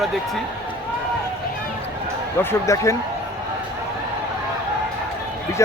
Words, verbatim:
দেখছি দর্শক দেখেন